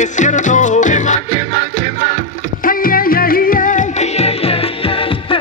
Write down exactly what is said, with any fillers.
Es cierto.